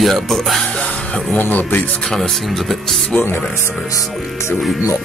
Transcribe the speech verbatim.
Yeah, but one of the beats kind of seems a bit swung in it, so it's like not